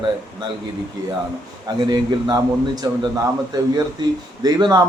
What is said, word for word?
നൽകിയിരിക്കുകയാണ്. അങ്ങനെയെങ്കിൽ നാം ഒന്നിച്ച് അവൻ്റെ നാമത്തെ ഉയർത്തി ദൈവനാമ